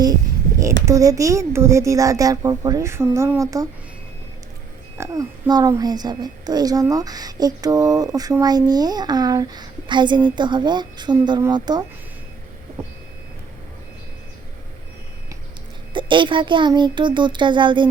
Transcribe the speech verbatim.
দুধে দিই, দুধে দিলা দেওয়ার পর পরই সুন্দর মতো নরম হয়ে যাবে। তো এই জন্য একটু সময় নিয়ে আর ভাইজে নিতে হবে সুন্দর মতো। তো এই ফাঁকে আমি একটু দুধটা জাল দিয়ে